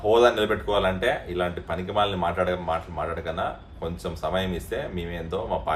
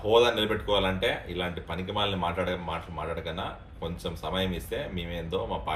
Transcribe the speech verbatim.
హోదా నిలబెట్టుకోవాలంటే ఇలాంటి పనికిమాలని మాట్లాడే మాటలు మాట్లాడకన్నా కొంచెం సమయం ఇస్తే మేమేందో మా